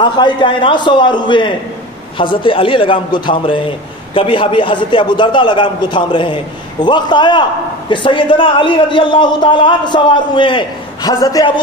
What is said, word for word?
आकाए कायनात सवार हुए हैं, हज़रत अली लगाम को थाम रहे हैं, कभी हबी हज़रत अबू दरदा लगाम को थाम रहे हैं। वक्त आया कि सैयदना अली रज़ी अल्लाह ताला अन्हु सवार हुए हैं, हज़रत अबू